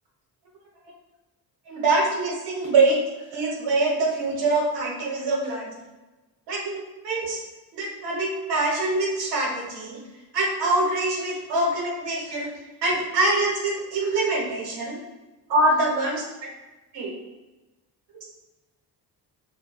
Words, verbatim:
That missing break is where the future of activism lies. Like movements that connect passion with strategy and outrage with organization and alliance with implementation are the ones that succeed.